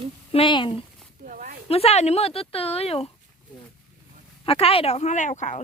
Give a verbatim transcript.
แม่นเมื่อเช้านี่มืดตื้อๆอยู่หาไข่ดอกเขาแล้วเขา